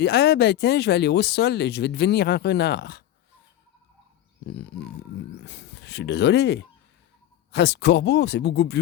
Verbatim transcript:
Et, ah ben tiens, je vais aller au sol et je vais devenir un renard. Je suis désolé. Reste corbeau, c'est beaucoup plus